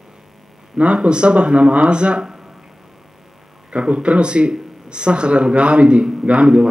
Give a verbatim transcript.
Nakon sabah namaza, kako prenosi Sahr al-Gamidi, Gamidi ovaj